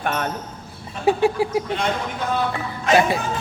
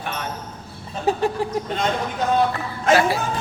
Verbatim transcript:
Talo. Talo kami kahapit.